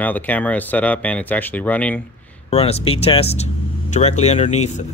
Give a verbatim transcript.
Now the camera is set up and it's actually running. Run a speed test directly underneath